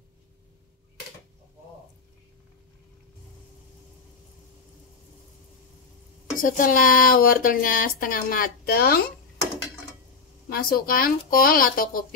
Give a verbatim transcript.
Setelah wortelnya setengah mateng, masukkan kol atau kopi.